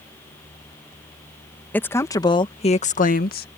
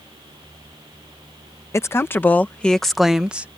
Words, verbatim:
"It's comfortable," he exclaimed.